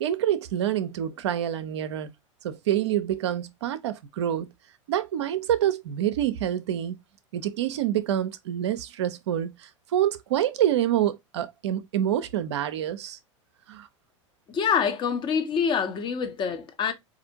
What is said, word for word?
encourage learning through trial and error. So failure becomes part of growth. That mindset is very healthy. Education becomes less stressful. Phones quietly remove uh, em- emotional barriers. Yeah, I completely agree with that. And